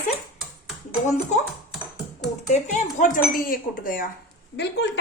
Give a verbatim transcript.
गोंद को कूटते थे। बहुत जल्दी ये कूट गया, बिल्कुल